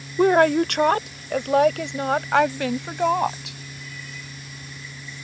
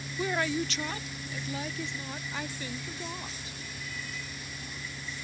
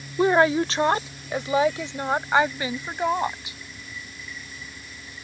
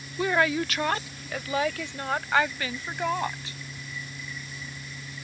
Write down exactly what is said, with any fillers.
Where are you, Trot? As like as not I've been forgot.